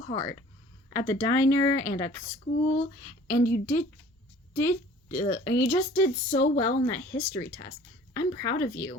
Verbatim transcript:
hard at the diner and at school, and you did did uh, you just did so well in that history test. I'm proud of you.